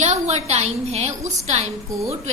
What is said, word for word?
दिया हुआ टाइम है उस टाइम को